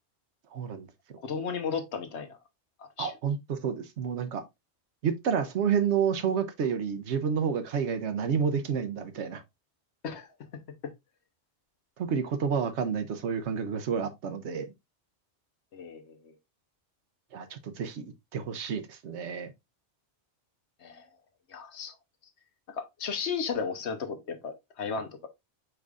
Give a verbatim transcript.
そうなんですよ。子供に戻ったみたいな、あるあ、種。本当そうです。もうなんか、言ったらその辺の小学生より自分の方が海外では何もできないんだみたいな。特に言葉わかんないとそういう感覚がすごいあったので、えいや、ちょっとぜひ行ってほしいですね。ー、えーいや、そう。なんか、初心者でもおすすめなとこってやっぱ台湾とか